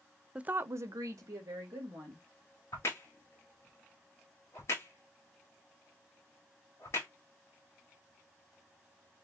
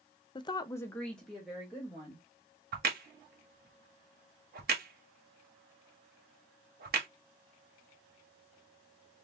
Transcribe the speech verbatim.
The thought was agreed to be a very good one.